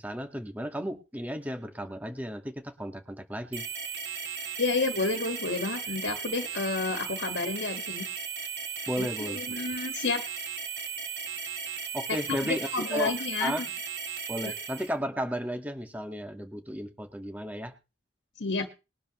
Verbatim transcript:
sana atau gimana, kamu ini aja, berkabar aja, nanti kita kontak-kontak lagi. Iya iya, boleh boleh boleh banget. Nanti aku deh, eee, aku kabarin deh abis ini. Boleh boleh. Mmm, siap. Oke, Besok Febri, kita nanti ngobrol kalau lagi ya. ah, boleh. Nanti kabar-kabarin aja misalnya ada butuh info atau gimana ya. Siap.